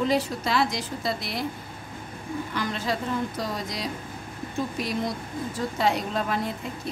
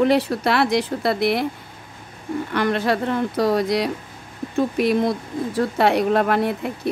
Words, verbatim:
উলের সুতা, যে সুতা দিয়ে আমরা সাধারণত যে টুপি, জুতা এগুলা বানিয়ে থাকি,